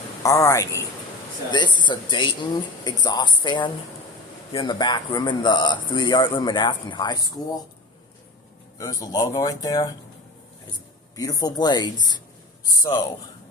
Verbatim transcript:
Alrighty, this is a Dayton exhaust fan here in the back room in the three D art room at Afton High School. There's the logo right there. It has beautiful blades. So,